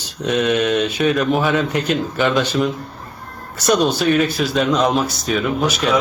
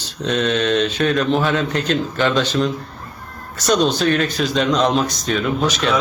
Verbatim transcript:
Ee, şöyle Muharrem Tekin kardeşimin kısa da olsa yürek sözlerini almak istiyorum. Hoş geldin.